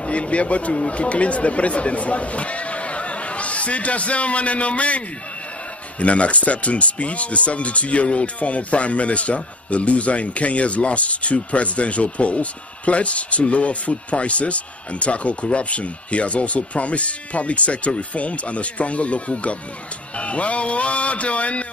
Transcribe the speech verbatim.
he'll be able to, to clinch the presidency. In an acceptance speech, the seventy-two-year-old former Prime Minister, the loser in Kenya's last two presidential polls, pledged to lower food prices and tackle corruption. He has also promised public sector reforms and a stronger local government.